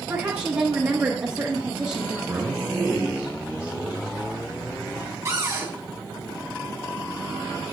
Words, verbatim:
Perhaps she then remembered a certain position.